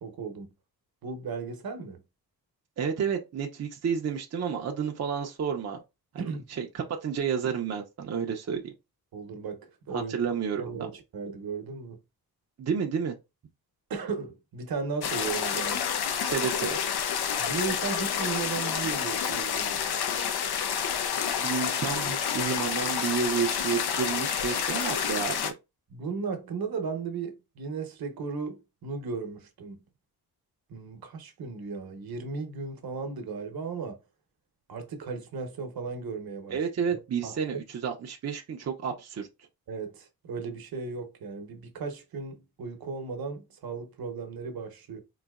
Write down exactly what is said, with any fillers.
Şok oldum. Bu belgesel mi? Evet evet, Netflix'te izlemiştim ama adını falan sorma. Hani şey, kapatınca yazarım ben sana, öyle söyleyeyim. Olur bak. Hatırlamıyorum Oyundan da. çıkardı gördün mü? Değil mi değil mi? Bir tane daha soruyorum o zaman. Evet evet. Bir insan hiç uyumadan bir yıl yaşıyor. Bir insan hiç uyumadan bir yıl yaşıyormuş, yaşayamaz yani. Bunun hakkında da ben de bir Guinness rekorunu görmüştüm. Hmm, Kaç gündü ya? yirmi gün falandı galiba ama artık halüsinasyon falan görmeye Evet başladım. evet, bilsene, Aklım. üç yüz altmış beş gün çok absürt. Evet, öyle bir şey yok yani. Bir birkaç gün uyku olmadan sağlık problemleri başlıyor.